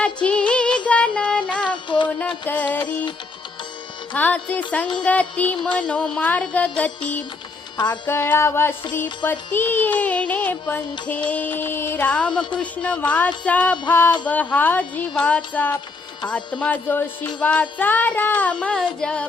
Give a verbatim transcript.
ची गणना कोण करी, हाच संगती मनोमार्ग गती, हा कळावा श्रीपती येणे पंथे. रामकृष्ण वाचा भाव हा जीवाचा, आत्मा जो शिवाचा राम जप.